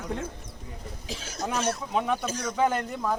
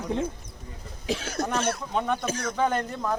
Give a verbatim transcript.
మొన్న ముప్పై మొన్న తొమ్మిది రూపాయలు అయింది.